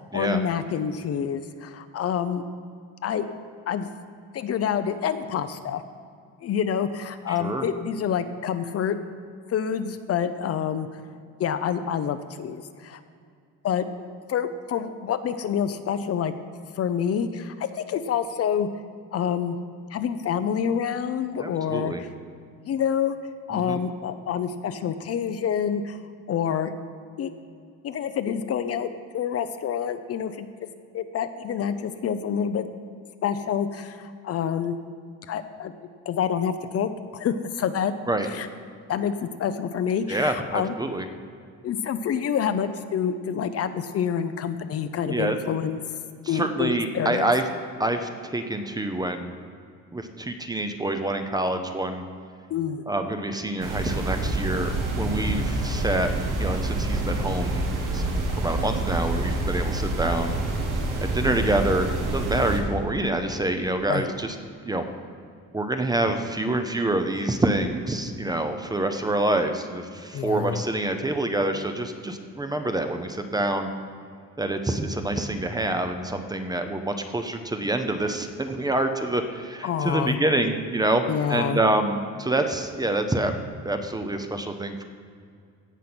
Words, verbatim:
or Yeah. mac and cheese. Um, I I've figured out it and pasta, you know, um, Sure. th these are like comfort foods, but, um, yeah, I I love cheese. But for for what makes a meal special, like, for me, I think it's also, um, having family around or, Absolutely. you know, um, Mhm. o on a special occasion or e even if it is going out to a restaurant, you know, if it just if that even that just feels a little bit special, um, I I 'cause I don't have to cook, so that Right. that makes it special for me. Yeah, Um, absolutely. so for you, how much do do, like, atmosphere and company kind of Yeah, influence the the certainly, I experience? I've I've taken to when with two teenage boys, one in college, one, Mm. uh, gonna be a senior in high school next year, when we've sat, you know, and since he's been home s for about a month now, when we've been able to sit down at dinner together, it doesn't matter even what we're eating, I just say, you know, "Guys, Right. just, you know, we're gonna have fewer and fewer of these things, you know, for the rest of our lives, the four of us Yeah. sitting at a table together, so just just remember that when we sit down, that it's it's a nice thing to have and something that we're much closer to the end of this than we are to the to the Aw. beginning," you know? And, Yeah. um, so that's yeah, that's ab absolutely a special thing f